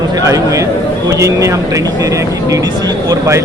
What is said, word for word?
से आए हुए हैं, तो ये इनमें हम ट्रेनिंग दे रहे हैं कि डीडीसी और बाई